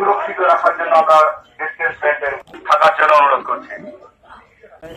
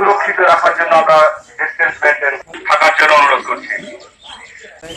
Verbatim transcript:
সুরক্ষিত রাখার জন্য আমরা ডিসটেন্স মেনটেন থাকার জন্য অনুরোধ করছি।